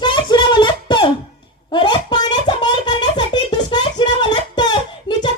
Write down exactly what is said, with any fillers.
दुष्काळ शिरावं लागतं. अरे पाण्याचा मोल करण्यासाठी दुष्काळ शिरावं लागतं.